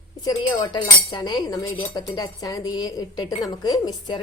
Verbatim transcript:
ചെറിയ ഓട്ടമുള്ള അച്ചാണ്, നമ്മൾ ഇടിയപ്പത്തിന്റെ അച്ചാണ്. ഇത് ഇട്ടിട്ട് നമുക്ക് മിക്സ്ചർ